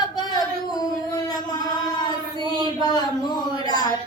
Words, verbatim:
बघून मासिबा मोरा